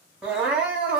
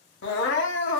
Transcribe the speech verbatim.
(no speech)